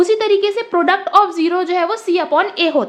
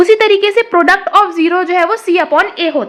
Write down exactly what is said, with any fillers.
उसी तरीके से प्रोडक्ट ऑफ जीरो जो है वो सी अपॉन ए होता है।